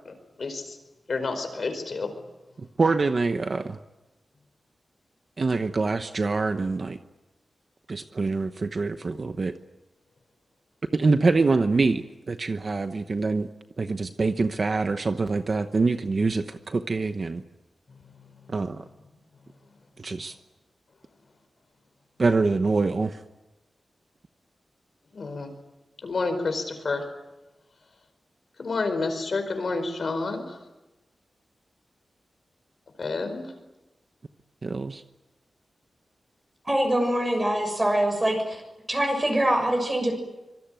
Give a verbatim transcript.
At least you're not supposed to. Pour it in a uh, in like a glass jar and then like just put it in the refrigerator for a little bit. And depending on the meat that you have, you can then, like if it's bacon fat or something like that, then you can use it for cooking and uh, which is better than oil. Mm-hmm. Good morning, Christopher. Good morning, Mister. Good morning, Sean. Ben. Hills. Hey, good morning, guys. Sorry, I was like trying to figure out how to change a